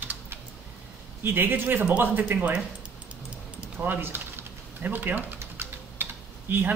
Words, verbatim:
이 네 개 중에서 뭐가 선택된 거예요? 더하기죠. 해볼게요. 이